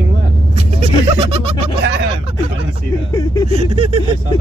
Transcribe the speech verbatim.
Left. I didn't see that. I saw that.